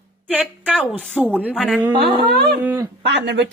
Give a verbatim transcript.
เจ็ดเก้าศูนย์พะนะป้านนั่นไป